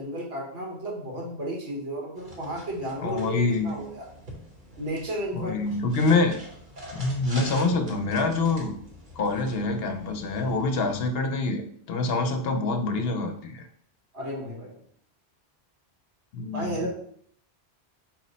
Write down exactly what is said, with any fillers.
जंगल काटना मतलब बहुत बड़ी चीज़ है और फिर वहाँ के जानवरों के लिए कितना वही, हो यार। नेचर वही इन्वायरमेंट क्योंकि मैं मैं समझ सकता हूँ, मेरा जो कॉलेज है, कैंपस है, वो भी चार सौ एकड़ का ही है, तो मैं समझ सकता हूँ बहुत बड़ी जगह होती है। अरे भाई भाई भाई, भाई हुँ।